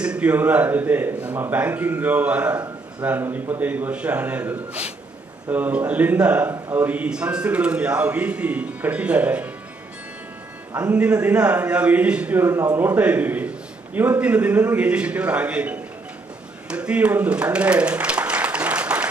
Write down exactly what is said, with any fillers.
ಅವರ ಜೊತೆ ನಮ್ಮ ಬ್ಯಾಂಕಿಂಗ್ ವ್ಯವಹಾರ ನಾನು ಇಪ್ಪತ್ತೈದು ವರ್ಷ ಹಳೆಯದು. ಸೊ ಅಲ್ಲಿಂದ ಅವರು ಈ ಸಂಸ್ಥೆಗಳನ್ನು ಯಾವ ರೀತಿ ಕಟ್ಟಿದ್ದಾರೆ, ಅಂದಿನ ದಿನ ಯಾವ ಎ ಜಿ ಶೆಟ್ಟಿಯವರು ನಾವು ನೋಡ್ತಾ ಇದ್ದೀವಿ, ಇವತ್ತಿನ ದಿನವೂ ಎ ಜಿ ಶೆಟ್ಟಿಯವರು ಹಾಗೆ ಇದೆ. ಪ್ರತಿಯೊಂದು ಅಂದರೆ